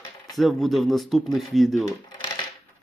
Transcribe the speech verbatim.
Це буде в наступних відео.